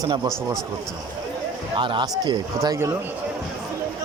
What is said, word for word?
বসবাস করতো, আর আজকে কোথায় গেল?